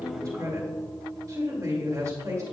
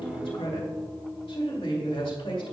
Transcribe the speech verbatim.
To its credit, certainly it has placed